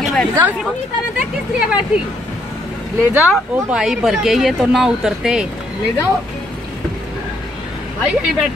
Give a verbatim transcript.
बैठ जाओ, बैठी ले जाओ। ओ भाई भर के ये तो ना उतरते, ले जाओ भाई।